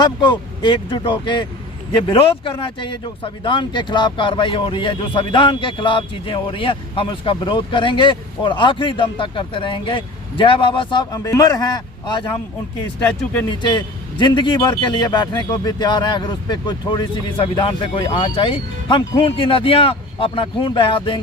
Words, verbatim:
सबको एकजुट होकर ये विरोध करना चाहिए। जो संविधान के खिलाफ कार्रवाई हो रही है, जो संविधान के खिलाफ चीज़ें हो रही हैं, हम उसका विरोध करेंगे और आखिरी दम तक करते रहेंगे। जय बाबा साहब अम्बेडकर हैं, आज हम उनकी स्टैचू के नीचे जिंदगी भर के लिए बैठने को भी तैयार हैं। अगर उस पर कोई थोड़ी सी भी संविधान पे कोई आँच आई, हम खून की नदियाँ अपना खून बहा देंगे।